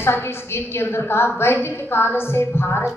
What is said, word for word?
के इस गीत के अंदर कहा, वैदिक काल से भारत